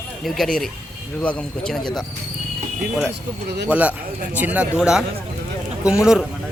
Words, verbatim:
new category విభాగంకి వచ్చిన జత వాళ్ళ చిన్న దూడ కుమ్మునూరు